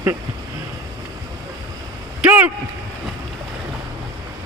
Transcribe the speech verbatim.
Go!